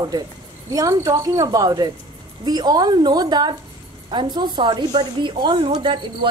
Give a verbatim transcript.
it. We aren't talking about it. We all know that, I'm so sorry, but we all know that it was